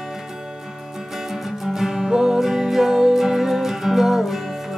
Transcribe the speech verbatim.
But he ain't no